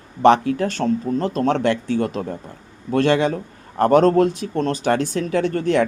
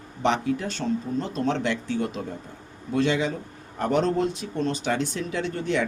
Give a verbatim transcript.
বাকিটা সম্পূর্ণ তোমার ব্যক্তিগত ব্যাপার। বোঝা গেল? আবারও বলছি, কোনো স্টাডি সেন্টারে যদি